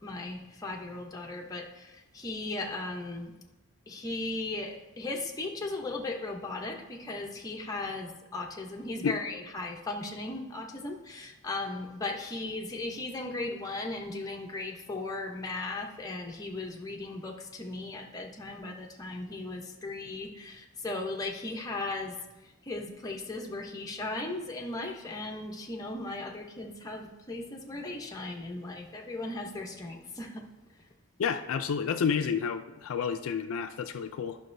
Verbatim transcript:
my five-year-old daughter, but he, um, he, his speech is a little bit robotic because he has autism. He's very high-functioning autism, um, but he's he's in grade one and doing grade four math, and he was reading books to me at bedtime by the time he was three. So like he has his places where he shines in life, and you know, my other kids have places where they shine in life. Everyone has their strengths. Yeah, absolutely. That's amazing how, how well he's doing in math. That's really cool.